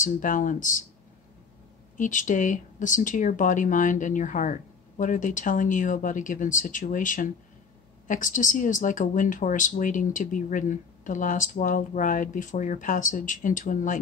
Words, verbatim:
and balance. Each day, listen to your body, mind, and your heart. What are they telling you about a given situation? Ecstasy is like a wind horse waiting to be ridden, the last wild ride before your passage into enlightenment.